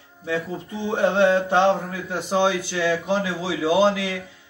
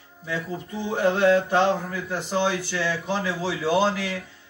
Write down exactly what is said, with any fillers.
me kuptu edhe të afërmit e saj që ka nevojë Loani,